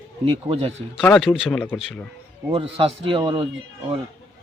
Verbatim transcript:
নিখোঁজ আছে। কারা ঝুট ঝামেলা করছিল? ওর শাস্ত্রী আর ওর